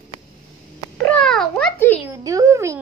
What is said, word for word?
Bro, what are you doing?